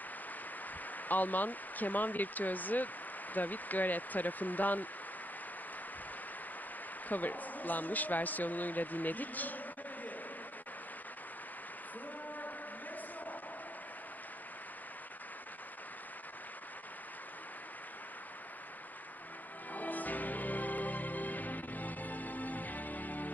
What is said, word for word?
Alman keman virtüözü David Garrett tarafından coverlanmış versiyonuyla dinledik.